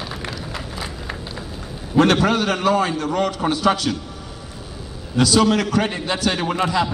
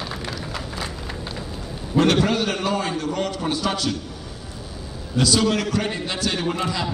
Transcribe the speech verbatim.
When the president launched the road construction, there's so many credit that said it would not happen.